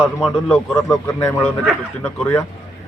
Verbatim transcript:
आज मांडून लवकरात लवकर न्याय मिळवण्याच्या दृष्टीनं करूया.